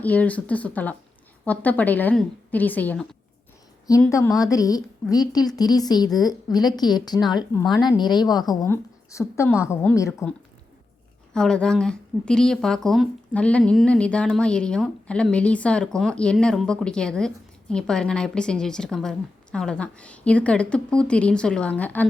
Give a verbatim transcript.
ஏழு சுற்று சுற்றலாம். ஒத்தப்படையில் திரி செய்யணும். இந்த மாதிரி வீட்டில் திரி செய்து விளக்கு ஏற்றினால் மன நிறைவாகவும் சுத்தமாகவும் இருக்கும். அவ்வளோதாங்க. திரியை பார்க்கவும் நல்லா நின்று நிதானமாக எரியும். நல்லா மெலிசாக இருக்கும். எண்ணெய் ரொம்ப குடிக்காது. நீங்கள் பாருங்கள், நான் எப்படி செஞ்சு வச்சுருக்கேன் பாருங்கள். அவ்வளோதான். இதுக்கு அடுத்து பூத்திரின்னு சொல்லுவாங்க. அந்த